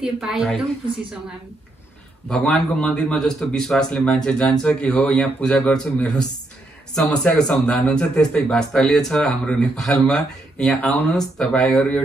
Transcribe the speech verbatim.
त्यो पाए एकदम खुसी छौं हामी। भगवानको मन्दिरमा जस्तो विश्वासले मान्छे जान्छ कि हो यहाँ पूजा गर्छु मेरो समस्याको समाधान हुन्छ, त्यस्तै वास्तवले छ हाम्रो नेपालमा। यहाँ आउनुस् तपाईहरु